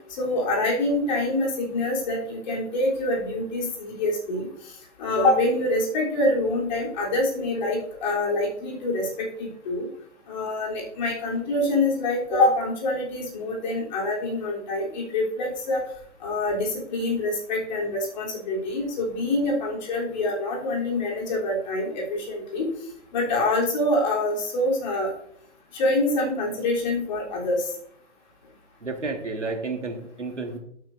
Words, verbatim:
So arriving time signals that you can take your duties seriously. Uh, when you respect your own time, others may like uh, likely to respect it too. Uh, ne- my conclusion is like uh, punctuality is more than arriving on time. It reflects uh, uh, discipline, respect, and responsibility. So, being a punctual, we are not only manage our time efficiently, but also uh, so uh, showing some consideration for others. Definitely, like in con- in con-